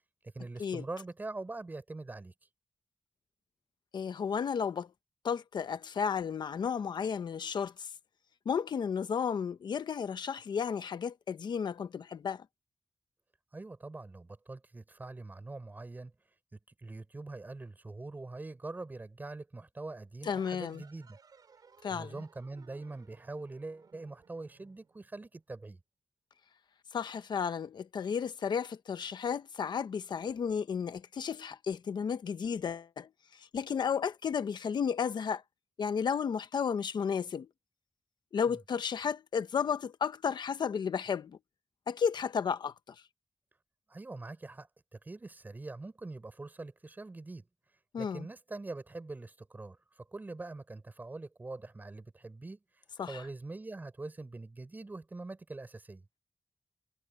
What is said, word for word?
لكن أكيد. الاستمرار بتاعه بقى بيعتمد عليكِ. آآ هو أنا لو بطّلت أتفاعل مع نوع معيّن من الshorts ممكن النظام يرجع يرشّح لي يعني حاجات قديمة كنت باحبها؟ أيوه طبعًا، لو بطّلتِ تتفاعلي مع نوع معيّن يوت اليوتيوب هيقلل ظهوره وهيجرّب يرجّع لِك محتوى قديم أو حاجات تمام، جديدة. النظام فعلًا. كمان دايمًا بيحاول يلاقي محتوى يشدِّك ويخلّيكِ تتابعيه. صح فعلًا، التغيير السريع في الترشيحات ساعات بيساعدني إن أكتشف ح اهتمامات جديدة، لكن أوقات كده بيخلّيني أزهق، يعني لو المحتوى مش مناسب، لو إمم. الترشيحات اتضبطت أكتر حسب اللي باحبه، أكيد هاتابع أكتر. أيوه معاكِ حق، التغيير السريع ممكن يبقى فرصة لاكتشاف جديد، لكن إمم، ناس تانية بتحب الاستقرار، فكل بقى ما كان تفاعلِك واضح مع اللي بتحبيه، صح. الخوارزمية هتوازن بين الجديد واهتماماتِك الأساسية.